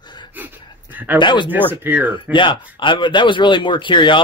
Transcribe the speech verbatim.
I that was more disappear. Yeah, I, that was really more curiosity.